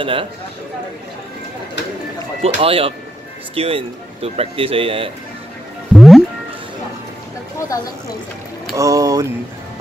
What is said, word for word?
Put all your skill into practice already. The pole doesn't close. Oh.